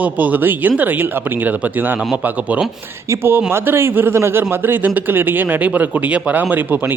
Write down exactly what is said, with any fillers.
போகுது எந்த ரயில் அப்படிங்கிறத பற்றி தான் நம்ம பார்க்க போகிறோம். இப்போது மதுரை விருதுநகர் மதுரை திண்டுக்கல் இடையே நடைபெறக்கூடிய பராமரிப்பு பணி